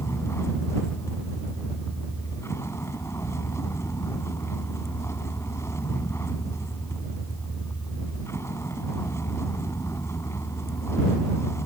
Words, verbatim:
(no speech)